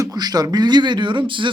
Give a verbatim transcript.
kuşlar bilgi veriyorum size.